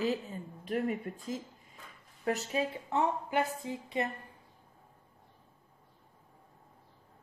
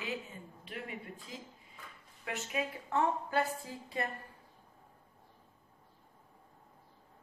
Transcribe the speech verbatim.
et de mes petits push cakes en plastique.